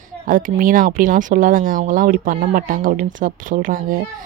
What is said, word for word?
அதுக்கு மீனா அப்படிலாம் சொல்லாதங்க, அவங்களாம் அப்படி பண்ண மாட்டாங்க அப்படின்னு சொ சொல்கிறாங்க.